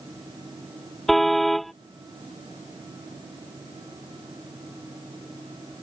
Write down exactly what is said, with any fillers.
(no speech)